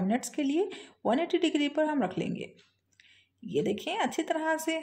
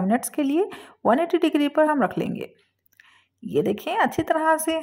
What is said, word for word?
Minutes के लिए एक सौ अस्सी डिग्री पर हम रख लेंगे। ये देखें अच्छी तरह से